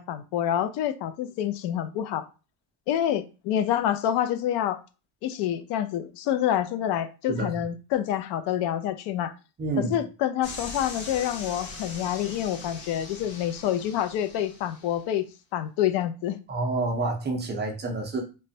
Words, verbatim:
反驳，然后就会导致心情很不好。因为你也知道嘛，说话就是要一起这样子顺着来顺着来，就才能更加好的聊下去嘛。嗯、可是跟他说话呢，就会让我很压力，因为我感觉就是每说一句话就会被反驳、被反对这样子。哦，哇，听起来真的是